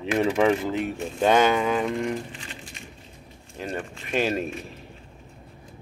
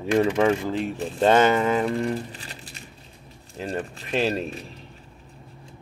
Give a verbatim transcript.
Universe leaves a dime and a penny.